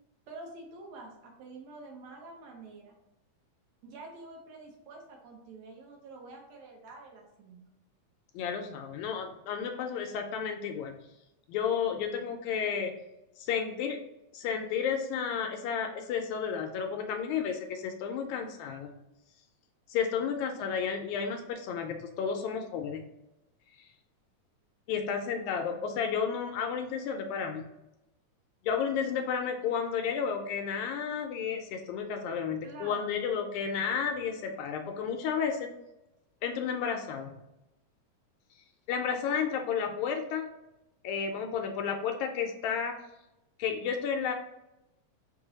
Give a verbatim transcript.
Pero si tú vas a pedírmelo de mala manera, ya que yo voy predispuesta contigo, ya yo no te lo voy a querer dar el asiento. Ya lo sabes, no, a mí me pasa exactamente igual. Yo, yo tengo que sentir, sentir esa, esa, ese deseo de dártelo, porque también hay veces que si estoy muy cansada, si estoy muy cansada y hay, y hay más personas, que pues todos somos jóvenes, y están sentados, o sea, yo no hago la intención de pararme. Yo hago la intención de pararme cuando ya yo veo que nadie, si estoy muy cansada, obviamente, Claro, cuando ya yo veo que nadie se para, porque muchas veces entra una embarazada. La embarazada entra por la puerta, eh, vamos a poner, por la puerta que está, que yo estoy en la